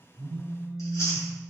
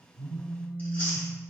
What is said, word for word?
(no speech)